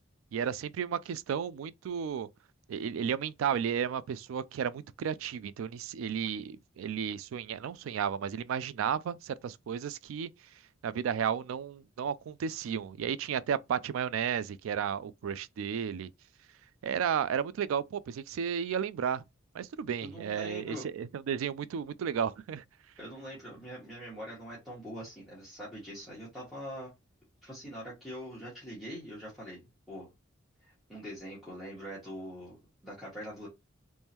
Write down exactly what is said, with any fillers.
E era sempre uma questão muito. Ele, ele aumentava, ele era uma pessoa que era muito criativa, então ele, ele, ele sonha, não sonhava, mas ele imaginava certas coisas que na vida real não, não aconteciam. E aí tinha até a Patty Maionese, que era o crush dele. Era, era muito legal. Pô, pensei que você ia lembrar. Mas tudo Eu bem, não é, esse, lembro. esse é um desenho muito, muito legal. Eu não lembro. Minha, minha memória não é tão boa assim, né? Você sabe disso. Aí eu tava. Tipo assim, na hora que eu já te liguei, eu já falei, pô, um desenho que eu lembro é do. Da Caverna do